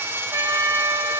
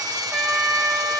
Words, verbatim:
(no speech)